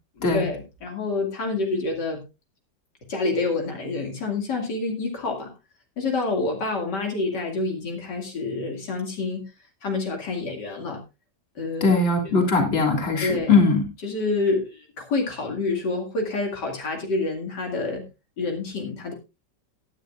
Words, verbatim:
对。对，然后他们就是觉得家里得有个男人，像像是一个依靠吧。但是到了我爸我妈这一代就已经开始相亲，他们是要看眼缘了。呃，对，要有转变了，开始，对，嗯。就是会考虑说会开始考察这个人他的人品，他的